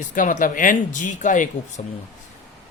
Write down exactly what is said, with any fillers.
इसका मतलब N G का एक उपसमूह।